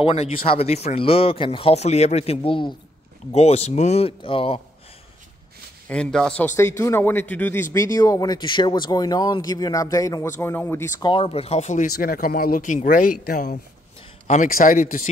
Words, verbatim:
I want to just have a different look, and hopefully everything will go smooth. Uh, and uh, so stay tuned. I wanted to do this video. I wanted to share what's going on, give you an update on what's going on with this car, but hopefully it's going to come out looking great. Uh, I'm excited to see